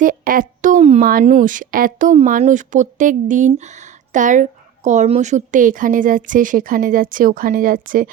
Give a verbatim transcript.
দেখতে এত মানুষ এত মানুষ প্রত্যেক দিন তার কর্মসূত্রে এখানে যাচ্ছে সেখানে যাচ্ছে ওখানে যাচ্ছে